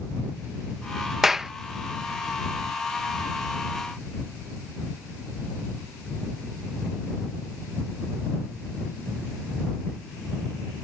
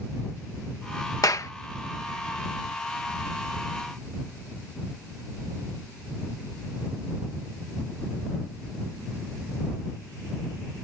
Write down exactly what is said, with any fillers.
(no speech)